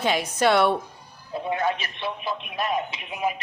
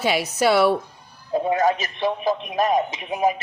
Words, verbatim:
Okay, so... I get so fucking mad because I'm like...